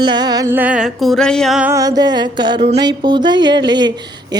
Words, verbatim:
அல்ல குறையாத கருணை புதையலே